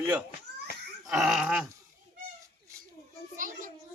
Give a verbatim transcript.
લ્યો આ